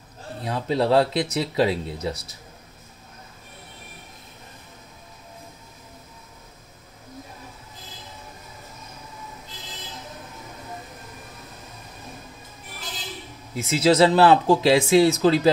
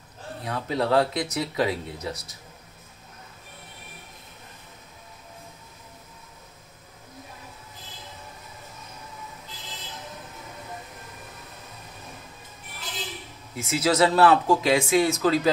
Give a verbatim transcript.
यहाँ पे लगा के चेक करेंगे जस्ट। इस सिचुएशन में आपको कैसे इसको रिपेयर